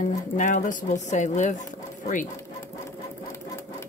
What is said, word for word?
Now this will say live free.